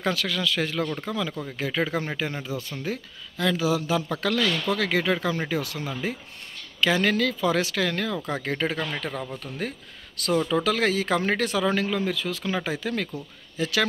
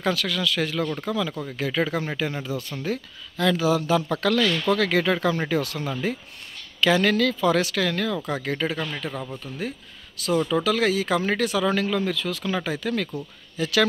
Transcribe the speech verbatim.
Construction స్టేజ్లో కూడా మనకు ఒక గేటెడ్ కమ్యూనిటీ అనేది వస్తుంది. అండ్ దాని పక్కనే ఇంకొక గేటెడ్ కమ్యూనిటీ వస్తుందండి. క్యానియన్ ఫారెస్ట్ అని ఒక గేటెడ్ కమ్యూనిటీ రాబోతుంది. సో టోటల్గా ఈ కమ్యూనిటీ సరౌండింగ్లో మీరు చూసుకున్నట్టయితే మీకు హెచ్ఎం